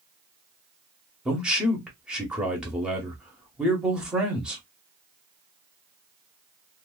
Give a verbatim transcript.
"Don't shoot," she cried to the latter. "We are both friends."